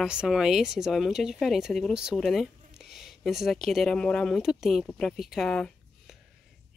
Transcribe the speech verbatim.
Em relação a esses, ó, é muita diferença de grossura, né? Esses aqui deram morar muito tempo pra ficar